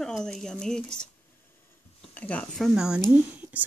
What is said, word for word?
All the yummies I got from Melanie.